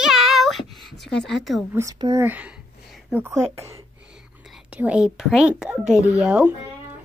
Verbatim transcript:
Meow. So guys, I have to whisper real quick. I'm gonna do a prank video.